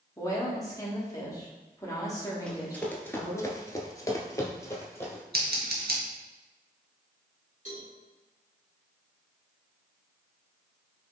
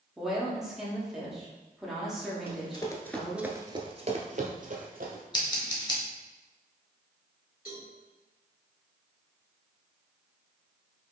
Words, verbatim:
Boil and skin the fish. Put on a serving dish, cover with